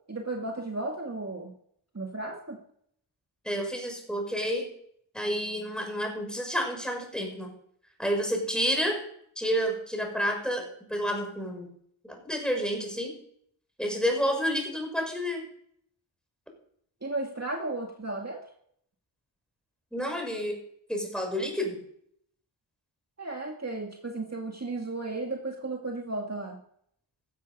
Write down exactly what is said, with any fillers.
E depois bota de volta no, no frasco? É, eu fiz isso, coloquei, aí não, é, não, é, não precisa deixar, deixar muito tempo, não. Aí você tira, tira, tira a prata, depois lava com, lava com detergente, assim, e aí você devolve o líquido no potinho dele. E não estraga o outro que tá lá dentro? Não, ele... O que você fala do líquido? É, que é, tipo assim, você utilizou ele e depois colocou de volta lá.